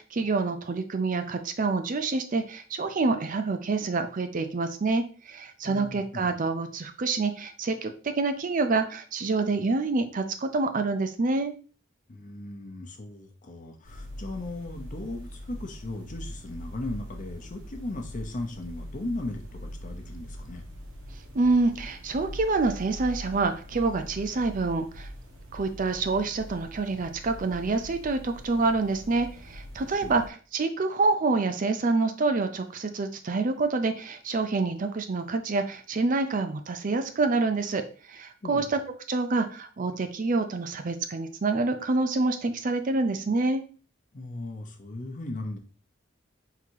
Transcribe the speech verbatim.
企業の取り組みや価値観を重視して商品を選ぶケースが増えていきますね。その結果、動物福祉に積極的な企業が市場で優位に立つこともあるんですね。うーん、そうか。じゃあ、あの、動物福祉を重視する流れの中で、小規模な生産者にはどんなメリットが期待できるんですかね。うん、小規模な生産者は規模が小さい分、こういった消費者との距離が近くなりやすいという特徴があるんですね。例えば、飼育方法や生産のストーリーを直接伝えることで、商品に独自の価値や信頼感を持たせやすくなるんです。こうしたうん特徴が大手企業との差別化につながる可能性も指摘されてるんですね。ああ、そういうふうになるん